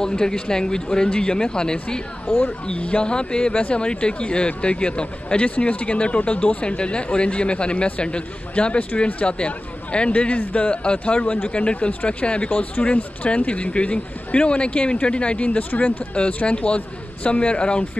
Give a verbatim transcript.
In Turkish language orange यमें खाने सी। और यहाँ पे वैसे हमारी टर्की टर्की आता हूँ एजिस यूनिवर्सिटी के अंदर टोटल दो सेंटर्स हैं orange यमें खाने मेस सेंटर्स जहाँ पे स्टूडेंट्स जाते हैं। And there is the uh, third one जो कि under construction है because student strength is increasing. You know when I came in twenty nineteen the student uh, strength was somewhere around